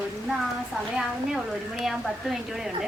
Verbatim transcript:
ഇന്ന് ആ സമയമാകുന്നേ ഉള്ളൂ. ഒരു മണിയാകുമ്പോൾ പത്ത് മിനിറ്റ് കൂടെ ഉണ്ട്.